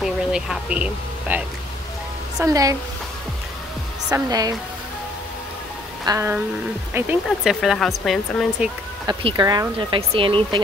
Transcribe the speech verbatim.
me really happy, but someday, someday. Um, I think that's it for the houseplants. I'm gonna take a peek around. If I see anything